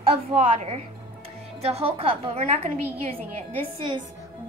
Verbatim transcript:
of water. It's a whole cup, but we're not going to be using it. This is